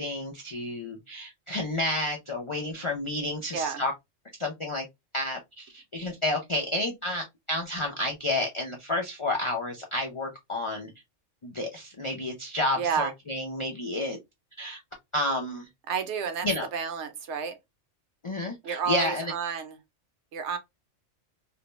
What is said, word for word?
things to connect or waiting for a meeting to Yeah. start or something like that. You can say, okay, any uh, downtime I get in the first four hours, I work on this. Maybe it's job Yeah. searching, maybe it, um, I do, and you that's the know, balance, right? mhm. You're yeah, always and it, on. You're on